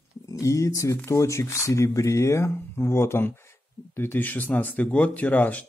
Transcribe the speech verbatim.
И цветочек в серебре. Вот он, две тысячи шестнадцатый год, тираж